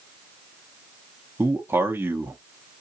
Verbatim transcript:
Who are you?